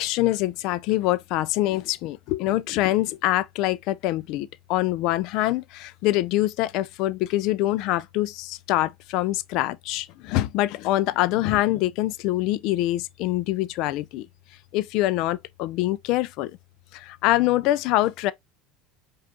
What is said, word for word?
Question is exactly what fascinates me. You know, trends act like a template. On one hand, they reduce the effort because you don't have to start from scratch. But on the other hand, they can slowly erase individuality if you are not uh, being careful. I've noticed how trends